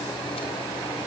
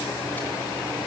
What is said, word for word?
(no speech)